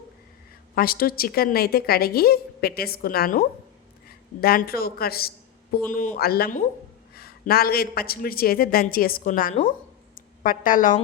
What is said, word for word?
First chicken అయితే కడిగి పెట్టేసుకున్నాను. దాంట్లో ఒక స్పూను అల్లము, నాలుగైదు పచ్చిమిర్చి అయితే దంచి వేసుకున్నాను. పట్టా లవంగ